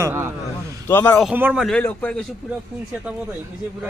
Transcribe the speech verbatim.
তো আমাৰ অসমৰ মানুহে লগ পাই গৈছো পুৰা ফুল সেটআপত আহি গৈছে পুৰা